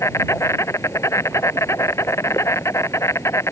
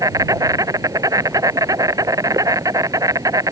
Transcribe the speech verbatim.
(no speech)